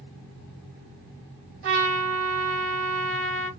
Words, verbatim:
(no speech)